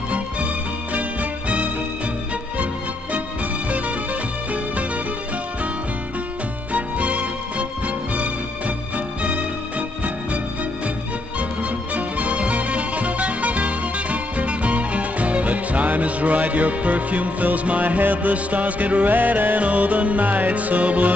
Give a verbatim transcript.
Time is right, your perfume fills my head, the stars get red and oh, the night so blue.